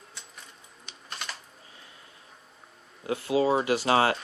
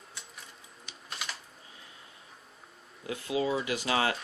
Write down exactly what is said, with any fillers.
The floor does not